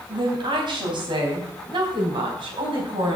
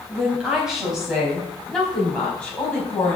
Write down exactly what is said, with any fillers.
Then I shall say, nothing much, only pouring